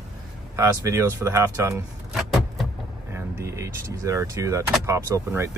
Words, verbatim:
past videos for the half ton and the H D Z R two that just pops open right there.